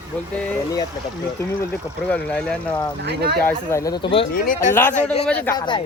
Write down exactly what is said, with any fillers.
बोलते तुम्ही बोलते कपडे घालून राहिले ना, मी बोलते असं जायला तर लाज वाटत माझ्या